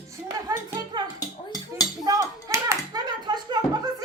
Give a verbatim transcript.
Şimdi hadi tekrar. Ay, bir daha hemen hemen taş kağıt makas